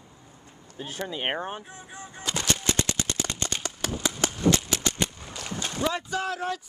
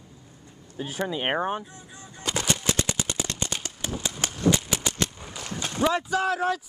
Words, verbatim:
Did you turn the air on? Right side, right side!